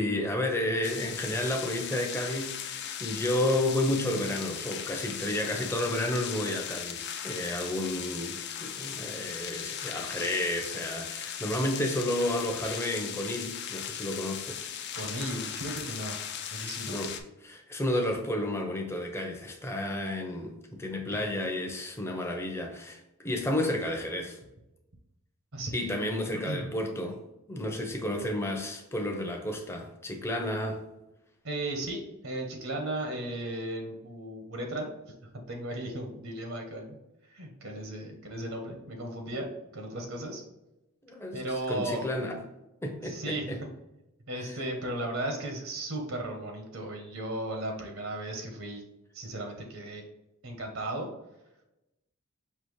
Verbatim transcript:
Y, a ver, eh, en general la provincia de Cádiz, yo voy muchos veranos, o casi, ya casi todos los veranos voy a Cádiz, eh, algún eh, a Jerez, o sea, normalmente suelo alojarme en Conil, no sé si lo conoces. Conil, no, no, es uno de los pueblos más bonitos de Cádiz, está en, tiene playa y es una maravilla, y está muy cerca de Jerez, y también muy cerca del puerto. No sé si conocen más pueblos de la costa. Chiclana. Eh, sí, en Chiclana, eh, Uretra, tengo ahí un dilema con, con ese, con ese nombre. Me confundía con otras cosas. Pero con Chiclana. Sí, este, pero la verdad es que es súper bonito. Yo la primera vez que fui, sinceramente quedé encantado.